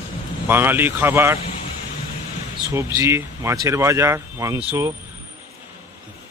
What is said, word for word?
বাঙালি খাবার, সবজি, মাছের বাজার, মাংস,